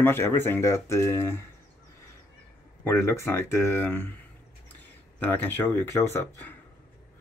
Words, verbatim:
much everything that the what it looks like the that I can show you close up.